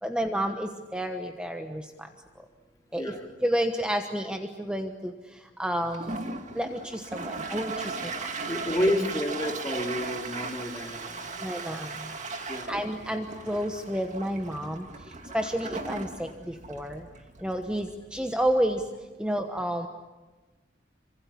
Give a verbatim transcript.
But my mom is very, very responsible. Okay, if Yeah. you're going to ask me, and if you're going to um, let me choose someone, I will choose my mom. Who who is younger for you, your mom or dad? My mom. Your I'm mom. I'm close with my mom, especially if I'm sick before. You know, he's she's always, you know, um